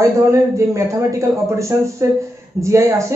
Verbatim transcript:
ছয় ধরনের যে ম্যাথামেটিক্যাল অপারেশনসের জিআই আসে